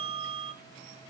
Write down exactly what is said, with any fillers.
(no speech)